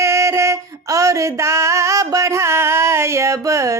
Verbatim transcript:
और दा बढ़ायब